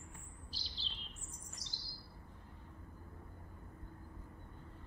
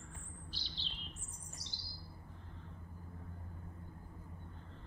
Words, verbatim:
(no speech)